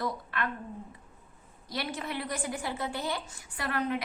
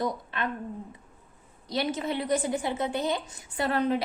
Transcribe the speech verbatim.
तो आ एन की वैल्यू कैसे डिसाइड करते हैं, सराउंडेड